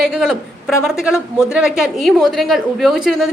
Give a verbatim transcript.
രേഖകളും പ്രവർത്തികളും മുദ്രവയ്ക്കാൻ ഈ മോതിരങ്ങൾ ഉപയോഗിച്ചിരുന്നത്